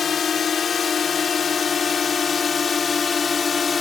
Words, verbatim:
(no speech)